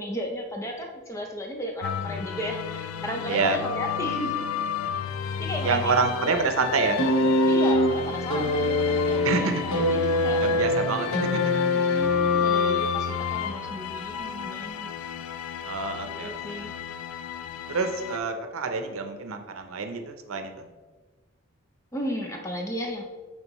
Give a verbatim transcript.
mejanya, padahal kan sebelah-sebelahnya banyak orang Korea juga ya. Orang Korea yeah. pada ngeliatin. Yang orang Korea pada santai ya? Iya, pada santai. Biasa banget. Oh, oke oke. Terus uh, kakak ada ini nggak mungkin makanan lain gitu selain itu? Hmm, apalagi ya yang